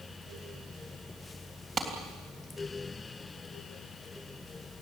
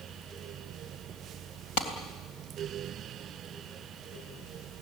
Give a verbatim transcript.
(no speech)